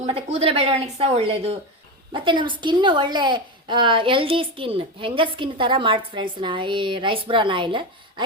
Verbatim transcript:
ಮತ್ತು ಕೂದಲ ಬೆಳವಣಿಗೆ ಸಹ ಒಳ್ಳೆಯದು. ಮತ್ತು ನಮ್ಮ ಸ್ಕಿನ್ ಒಳ್ಳೆ ಎಲ್ದಿ ಸ್ಕಿನ್ ಹೆಂಗರ್ ಸ್ಕಿನ್ ಥರ ಮಾಡ್ತು ಫ್ರೆಂಡ್ಸ್ ನಾ ಈ ರೈಸ್ ಬ್ರಾನ್ ಆಯಿಲ್.